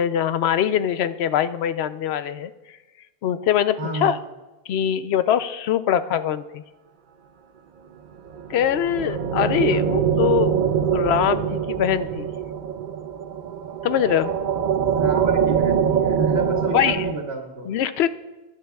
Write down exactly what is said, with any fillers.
हमारी जनरेशन के भाई हमारी जानने वाले हैं, उनसे मैंने पूछा हाँ कि ये बताओ शूर्पणखा कौन थी? कह रहे अरे वो तो राम जी की बहन थी। समझ रहे हो? रावण की बहन थी, मतलब वही लिखित